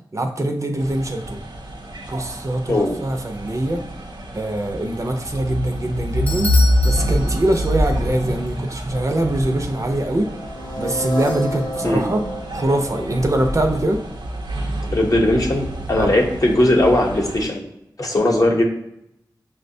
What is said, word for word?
لعبت ريد ديد ريديمشن اتنين. قصة اوه تحفة فنية. آه اندمجت فيها جدا جدا جدا، بس كانت تقيلة شوية على الجهاز، يعني كنت مشغلها بريزولوشن عالية قوي، بس اللعبة دي كانت بصراحة خرافة. انت جربتها قبل كده؟ ريد ديد ريديمشن انا لعبت الجزء الاول على البلاي ستيشن بس وانا صغير جدا.